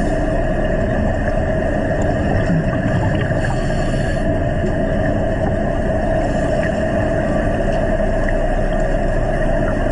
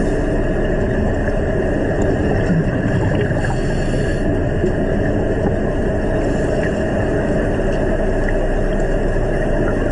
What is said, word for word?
(no speech)